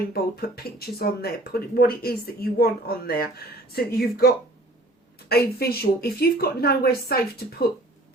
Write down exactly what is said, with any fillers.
bold, put pictures on there, put what it is that you want on there, so that you've got a visual. If you've got nowhere safe to put